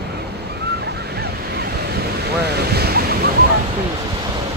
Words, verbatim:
Rams,